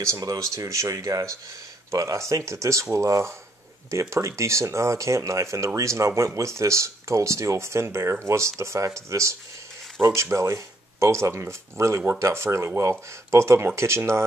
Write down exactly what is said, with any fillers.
get some of those too to show you guys. But I think that this will uh, be a pretty decent uh, camp knife. And the reason I went with this Cold Steel Finbear was the fact that this roach belly, both of them have really worked out fairly well. Both of them were kitchen knives.